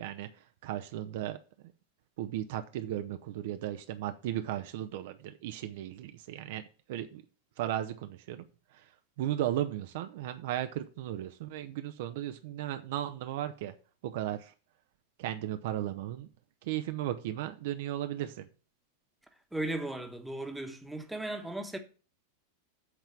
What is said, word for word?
Yani karşılığında bu bir takdir görmek olur ya da işte maddi bir karşılığı da olabilir işinle ilgiliyse. Yani öyle farazi konuşuyorum. Bunu da alamıyorsan hem hayal kırıklığına uğruyorsun ve günün sonunda diyorsun ki ne, ne anlamı var ki bu kadar kendimi paralamamın, keyfime bakayım'a dönüyor olabilirsin. Öyle bu arada doğru diyorsun. Muhtemelen ana sebep